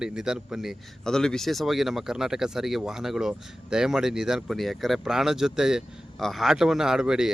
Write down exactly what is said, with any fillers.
ನಿಧಾನಕ್ಕೆ ಬನ್ನಿ. ಅದರಲ್ಲೂ ವಿಶೇಷವಾಗಿ ನಮ್ಮ ಕರ್ನಾಟಕ ಸಾರಿಗೆ ವಾಹನಗಳು ದಯಮಾಡಿ ನಿಧಾನಕ್ಕೆ ಬನ್ನಿ. ಯಾಕಂದರೆ ಪ್ರಾಣದ ಜೊತೆ ಆಟವನ್ನು ಆಡಬೇಡಿ.